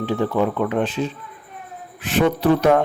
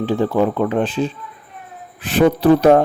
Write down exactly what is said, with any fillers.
কর্কট রাশির শত্রুতা